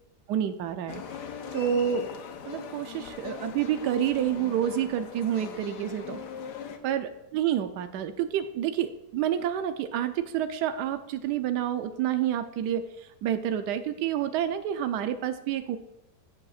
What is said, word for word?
हो नहीं पा रहा है। तो मतलब कोशिश अ, अभी भी कर ही रही हूँ, रोज़ ही करती हूँ एक तरीके से तो, पर नहीं हो पाता क्योंकि देखिए मैंने कहा ना कि आर्थिक सुरक्षा आप जितनी बनाओ उतना ही आपके लिए बेहतर होता है, क्योंकि होता है ना कि हमारे पास भी एक